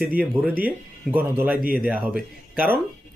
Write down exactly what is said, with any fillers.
দিয়ে ভরে দিয়ে গণদোলায় দিয়ে দেওয়া হবে। কারণ